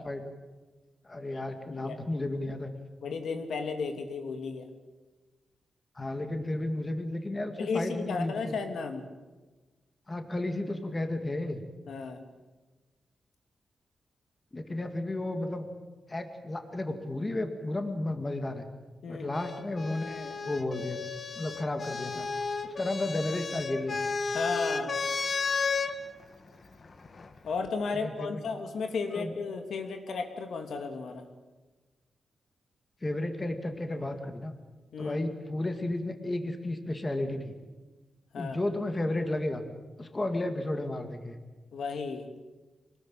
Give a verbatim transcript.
Spider, अरे यार नाम तो मुझे भी नहीं आता। बड़ी दिन पहले देखी थी, भूल ही गया। हाँ लेकिन फिर भी मुझे भी, लेकिन यार उसकी फाइट खलीसी था कितनी ना अच्छी है। शायद नाम। हाँ खलीसी तो उसको कहते थे। हाँ। लेकिन यार फिर भी वो मतलब एक्ट, देखो पूरी वे पूरा म- मजेदार है, बट हम्म। लास्ट में उन्होंने वो बोल दिया, मतलब खराब कर दिया था। उसका नाम था डेनरिस टारगेरियन। हाँ। और तुम्हारे लेकिन फिर कौन भी सा उसमें तो फेवरेट फेवरेट करेक्टर कौन सा था तुम्हारा? फेवरेट कैरेक्टर की अगर बात करें ना, तो भाई हम्म। पूरे सीरीज में एक इसकी स्पेशलिटी थी कि जो हाँ। तुम्हें फेवरेट लगेगा उसको अगले एपिसोड में मार देंगे। वही।